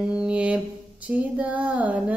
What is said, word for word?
चिदानंद